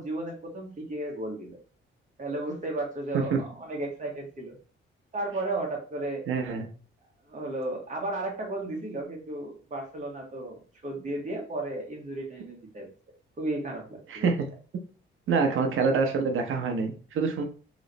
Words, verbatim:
জীবনের প্রথম ফ্রি-কিক এর গোল দিল। তাহলে বুঝতেই পারছো যে অনেক এক্সাইটেড ছিল। তারপরে হঠাৎ করে হ্যাঁ, হ্যাঁ। হলো আবার আরেকটা গোল দিছিল কিন্তু বার্সেলোনা তো শোধ দিয়ে দিয়ে পরে ইনজুরি টাইমে জিতাই দিচ্ছে। খুবই খারাপ লাগছে। না এখন খেলাটা আসলে দেখা হয় নাই। শুধু শুন